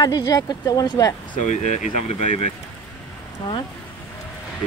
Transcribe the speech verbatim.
Ada jacket warna coba. So uh, he's having a baby. What?